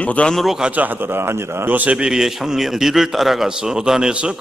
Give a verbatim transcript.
도단으로 가자 하더라 아니라 요셉의 형의 뒤를 따라가서 도단에서